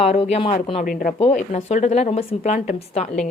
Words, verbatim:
ஆரோக்கியமாக இருக்கணும் அப்படின்றப்போ இப்போ நான் சொல்கிறதுலாம் ரொம்ப சிம்பிளான டிப்ஸ் தான் இல்லைங்களா.